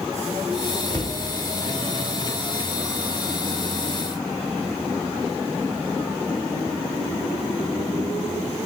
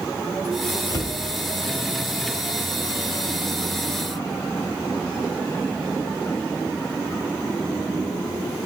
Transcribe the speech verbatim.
(no speech)